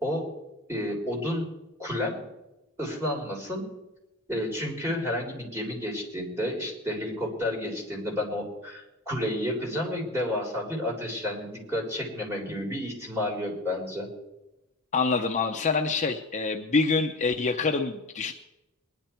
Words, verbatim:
o e, odun kulen ıslanmasın. E, çünkü herhangi bir gemi geçtiğinde, işte helikopter geçtiğinde ben o kuleyi yakacağım ve devasa bir ateş, yani dikkat çekmeme gibi bir ihtimal yok bence. Anladım, anladım. Sen hani şey, e, bir gün e, yakarım düş